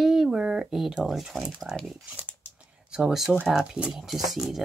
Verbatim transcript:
They were a dollar twenty-five each. So I was so happy to see